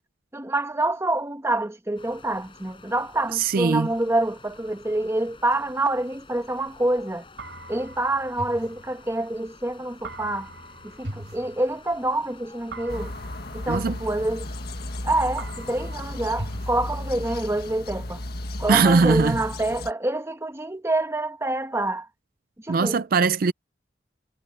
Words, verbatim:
Tu- Mas tu dá o seu um tablet, que ele tem um tablet, né? Tu dá um tablet pro- na Sim. mão do garoto pra tu ver se ele, ele para na hora, gente, parece uma coisa. Ele para na hora, ele fica quieto, ele senta no sofá e fica. Ele, ele até dorme assistindo aquilo. Então, Nossa, tipo, às vezes. É, de três anos já. Coloca no desenho, ele gosta de ver Peppa. Coloca no desenho na Peppa, ele fica o dia inteiro vendo Peppa. nossa, Tipo, parece que ele